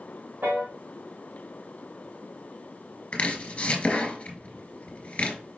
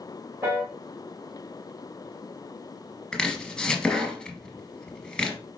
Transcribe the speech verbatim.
(no speech)